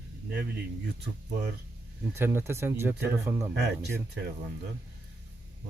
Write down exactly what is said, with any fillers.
Ne bileyim YouTube var. İnternete sen cep İnternet, telefonundan bağlanıyorsun. He, cep telefonundan.